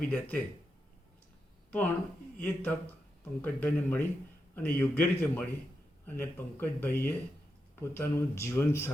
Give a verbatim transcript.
આપી દે તે. પણ એ તક પંકજભાઈને મળી અને યોગ્ય રીતે મળી અને પંકજભાઈએ પોતાનું જીવન